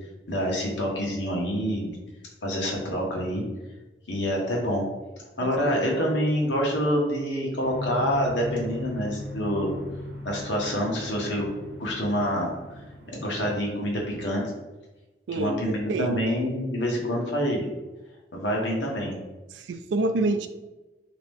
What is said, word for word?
dar esse toquezinho aí, fazer essa troca aí, que é até bom. Agora, eu também gosto de colocar, dependendo, né, do, da situação, não sei se você costuma eh, gostar de comida picante, que uma Hum, pimenta sim. também, de vez em quando, faz, vai bem também. Se for uma pimentinha